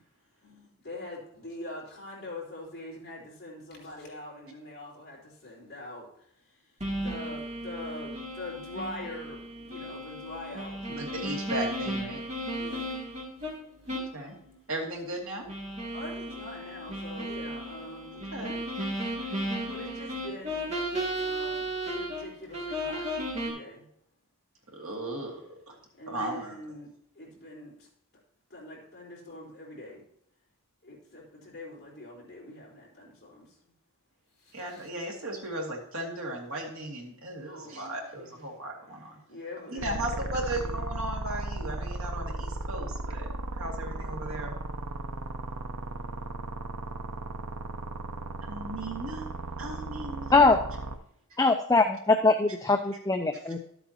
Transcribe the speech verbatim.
They had, the uh, condo association had to send somebody out, and then they also had to send out the, the, the dryer, you know, the dry out. Like the H V A C thing, right? Okay. Everything good now? Oh, everything's fine now, so yeah. Um, okay. But it's just been um, ridiculously hot every day. Ugh. And then it's been th- like thunderstorms every day. Except for today was like the only day we haven't had thunderstorms. Yeah, yeah. Yesterday was pretty much like thunder and lightning, and it was a lot. It was a whole lot going on. Yeah. You know, how's the weather going on by you? I know you're not on the East Coast, but how's everything over there? Amina, Amina. Oh, oh, sorry. I thought you were talking Spanish.